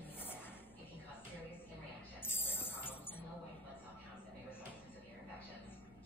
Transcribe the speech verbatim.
It can cause serious skin reactions, liver problems, and low white blood cell counts that may result in severe infections.